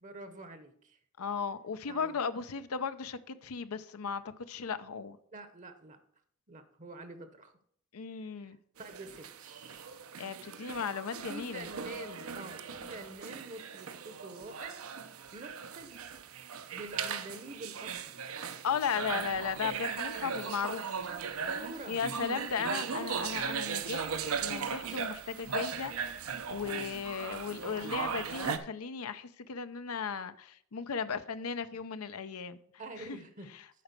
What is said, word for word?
برافو عليكِ. آه، وفي برضه أبو سيف ده برضه شكّيت فيه، بس ما أعتقدش لأ هو. لأ، لأ، لأ، لأ، هو علي بدر أهو. إمم. طيب يا ستي. يعني بتدّيني معلومات في جميلة. فنان آه، في فنان مطرب صوته رائع، لُقِّب بالعندليب الأصفر. آه، لا، لا، لا، لا، ده عبد الحليم حافظ معروف. يا سلام! ده أنا أنا أنا أنا نجحت نجحت ومحتاجة جايزة و وال واللعبة دي هتخلّيني أحس كده إن أنا ممكن أبقى فنانة في يوم من الأيام. أيوه.